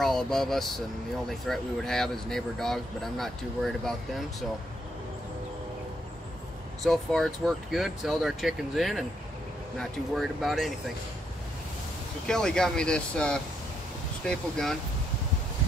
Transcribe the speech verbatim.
all above us, and the only threat we would have is neighbor dogs, but I'm not too worried about them. So so far it's worked good. Sold our chickens in and not too worried about anything. So Kelly got me this uh, staple gun.